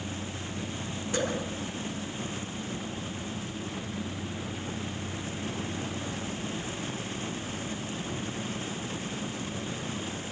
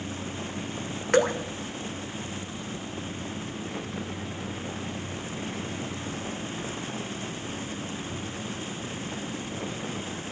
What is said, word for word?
(no speech)